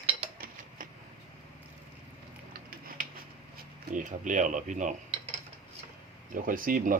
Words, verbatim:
นี่ครับเลี้ยวแล้วพี่น้องเดี๋ยวค่อยซีมเนาะ